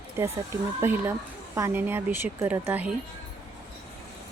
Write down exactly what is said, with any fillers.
त्यासाठी मी पहिलं पाण्याने अभिषेक करत आहे.